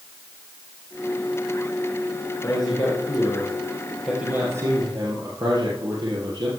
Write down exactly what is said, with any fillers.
Friends, you got, you were, got to not seen him a project working on just